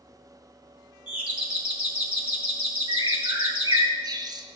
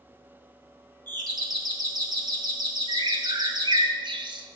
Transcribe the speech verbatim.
(no speech)